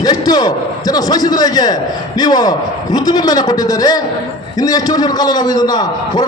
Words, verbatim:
ಎಷ್ಟು ಜನ ಶೋಷಿತರಿಗೆ ನೀವು ವೃತ್ತಿಭೂಮಿಯನ್ನು ಕೊಟ್ಟಿದ್ದಾರೆ. ಇನ್ನು ಎಷ್ಟು ವರ್ಷಗಳ ಕಾಲ ನಾವು ಇದನ್ನು